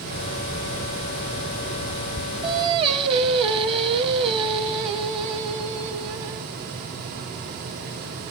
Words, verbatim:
(no speech)